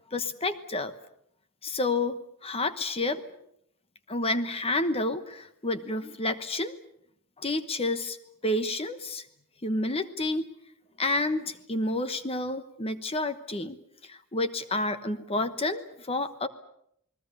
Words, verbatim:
perspective. So, hardship, when handled with reflection, teaches patience, humility, and emotional maturity, which are important for